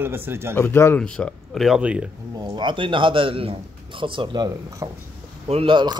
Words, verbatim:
بس رجال رجال ونساء رياضيه. الله. واعطينا هذا الخصر. لا لا خلاص ولا